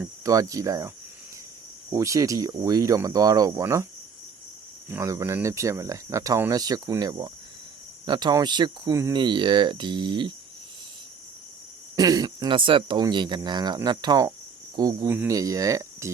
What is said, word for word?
သွားကြည့်လိုက်အောင်ဟိုရှေ့ထိဝေးတော့မသွားတော့ဘူးနော်ငါတို့ဘယ်နှစ်ဖြစ်မလဲနှစ်ထောင်နဲ့ရှစ်ခုနှစ်ပေါ့နှစ်ထောင်ရှစ်ခုနှစ်ရဲ့ဒီနှစ်ဆက်သုံးချိန်ကဏ္ဍကနှစ်ထောင်ကိုခုနှစ်ရဲ့ဒီ